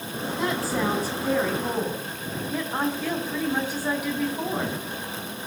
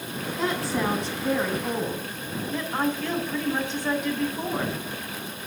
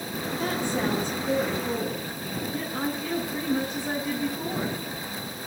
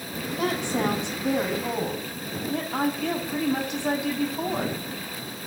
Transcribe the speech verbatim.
That sounds very old, yet I feel pretty much as I did before.